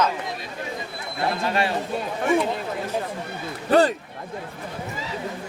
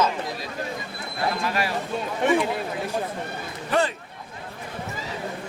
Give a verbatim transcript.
Hey!